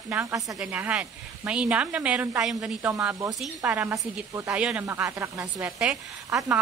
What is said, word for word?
ng kasaganahan. Mainam na meron tayong ganito mga bossing para masigit po tayo na maka-attract ng swerte at